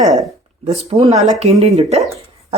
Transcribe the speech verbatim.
இந்த ஸ்பூனால் கிண்டிட்டு